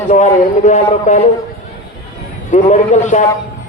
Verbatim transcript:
సుమారు ఎనిమిది వేల రూపాయలు. ఈ మెడికల్ షాప్